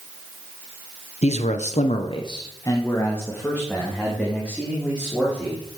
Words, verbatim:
These were a slimmer race, and whereas the first man had been exceedingly swarthy,